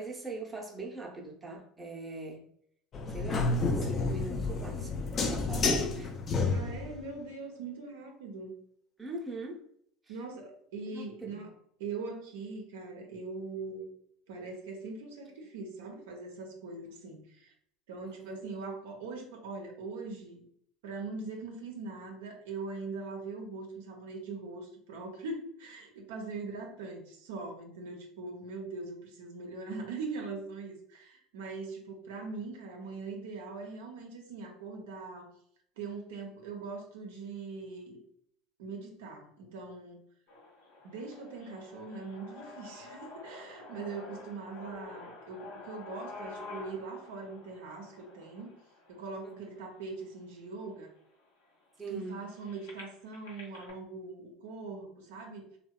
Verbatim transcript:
Mas isso aí eu faço bem rápido, tá? É... sei lá, cinco minutos no máximo. Ah, é? Meu Deus, muito rápido. Uhum. Nossa, e Rápido. na- eu aqui, cara, eu parece que é sempre um sacrifício, sabe? Fazer essas coisas assim. Então, tipo assim, eu aco- hoje, olha, hoje, pra não dizer que não fiz nada, eu ainda lavei o rosto com sabonete de rosto próprio e passei o hidratante só, entendeu? Tipo, meu Deus, eu preciso melhorar em relação a isso. Mas, tipo, pra mim, cara, amanhã ideal é realmente assim, acordar, ter um tempo. Eu gosto de meditar. Então, desde que eu tenho cachorro é muito difícil. Mas eu costumava. Eu, o que eu gosto é, tipo, ir lá fora no terraço que eu tenho. Eu coloco aquele tapete assim de yoga e Sim. faço uma meditação, alongo o corpo, sabe?